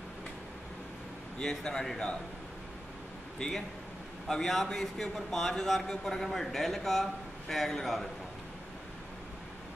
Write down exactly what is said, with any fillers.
ये इस तरह डेटा, ठीक है। अब यहाँ पे इसके ऊपर पाँच हज़ार के ऊपर अगर मैं डेल का टैग लगा देता हूँ,